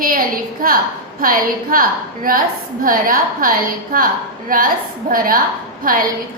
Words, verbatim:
हे अलिफ खा फल खा, रस भरा फल खा, रस भरा फल